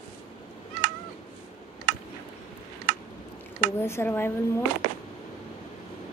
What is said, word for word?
हो गया survival mode.